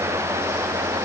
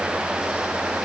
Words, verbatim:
(no speech)